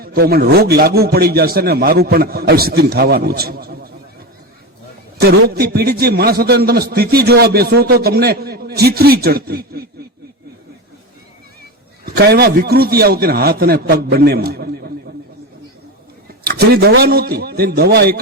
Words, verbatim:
તો મને રોગ લાગુ પડી જશે ને મારું પણ આવી સ્થિતિ થવાનું છે. તે રોગથી પીડિત જે માણસ હતો એને તમે સ્થિતિ જોવા બેસો તો તમને ચીતરી ચડતી, કાયમાં વિકૃતિ આવતી હાથ અને પગ બંનેમાં. તેની દવા નહોતી, તેની દવા એક